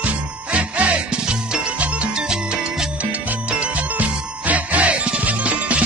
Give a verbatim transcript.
(no speech)